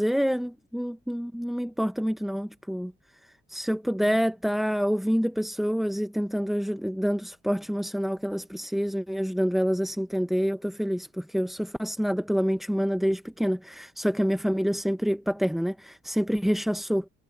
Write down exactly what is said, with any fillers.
É, não, não não me importa muito não, tipo, se eu puder estar ouvindo pessoas e tentando ajudar, dando o suporte emocional que elas precisam e ajudando elas a se entender, eu tô feliz, porque eu sou fascinada pela mente humana desde pequena. Só que a minha família sempre, paterna, né, sempre rechaçou